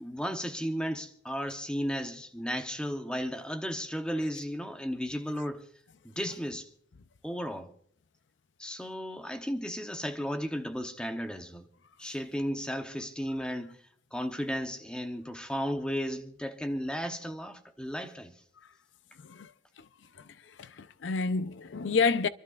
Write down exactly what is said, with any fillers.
One's achievements are seen as natural while the other struggle is, you know, invisible or dismissed overall. So I think this is a psychological double standard as well, shaping self-esteem and confidence in profound ways that can last a laf- lifetime. And yet